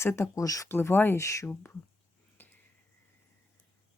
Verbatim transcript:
Це також впливає, щоб